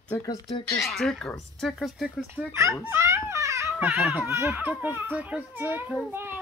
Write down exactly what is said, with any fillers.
Stickers, stickers, stickers, stickers, stickers, stickers. Stickers, stickers, stickers.